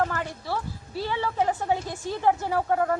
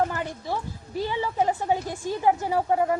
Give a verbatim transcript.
ಮಾಡಿದ್ದು ಬಿಎಲ್ಒ ಕೆಲಸಗಳಿಗೆ ಸಿ ದರ್ಜೆ ನೌಕರರನ್ನು